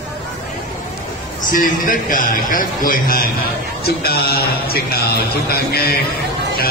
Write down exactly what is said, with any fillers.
Xin tất cả các quầy hàng, chúng ta chừng nào chúng ta nghe